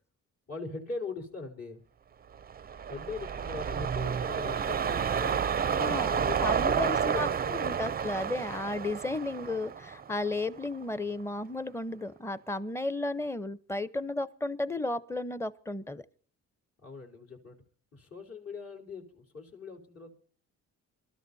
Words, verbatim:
వాళ్ళు headline ఓడిస్తారండి. Headline అసలు అదే ఆ డిజైనింగ్, ఆ లేబులింగ్ మరి మామూలుగా ఉండదు. ఆ థంబ్‌నెయిల్‌లోనే బయట ఉన్నది ఒకటి ఉంటది, లోపల ఉన్నది ఒకటి ఉంటది. అవునండి. మీరు చెప్పినట్టు. ఇప్పుడు సోషల్ మీడియా అనేది సోషల్ మీడియా వచ్చిన తర్వాత